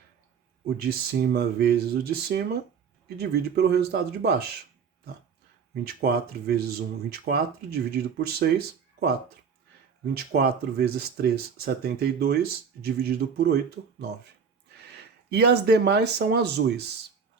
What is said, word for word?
o de cima vezes o de cima e divide pelo resultado de baixo. Tá? vinte e quatro vezes um, vinte e quatro, dividido por seis, quatro. vinte e quatro vezes três, setenta e dois, dividido por oito, nove. E as demais são azuis.